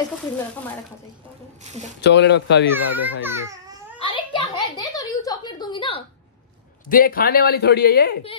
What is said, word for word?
इसको फ्रिज में रखा, मैं रखा चाहिए। चॉकलेट मत खा भी, बाद में खाएंगे। अरे क्या है, दे तो रही हूँ, चॉकलेट दूंगी ना। दे, खाने वाली थोड़ी है ये।